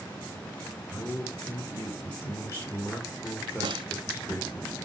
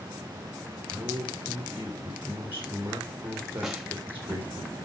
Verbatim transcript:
How often is English grammar taught at education?